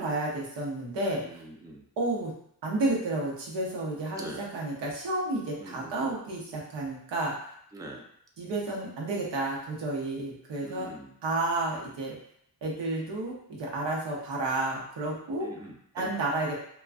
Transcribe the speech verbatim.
봐야 됐었는데 어 안 되겠더라고요. 집에서 이제 하기 네. 시작하니까 시험이 이제 음. 다가오기 시작하니까 네. 집에서는 '안 되겠다 도저히.' 그래서 음. 다 이제 "애들도 이제 알아서 봐라." 그러고 음음. "나는 네. 나가야겠"